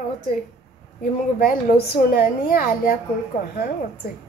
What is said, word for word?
Oke, yung mga ba, loso na niya, alia ko ko, ha? Oke.